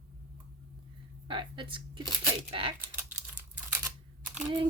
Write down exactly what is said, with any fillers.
Alright, let's get the plate back and